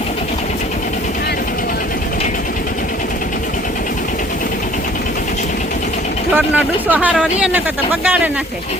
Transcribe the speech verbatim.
ઢોરનો ડૂસો હારો રીએ ન કરતા બગાડે નાખે.